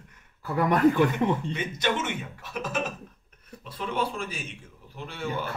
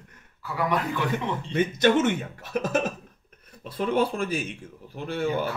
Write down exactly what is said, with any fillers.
加賀まりこでもいい。めっちゃ古いやんかそれはそれでいいけど、それは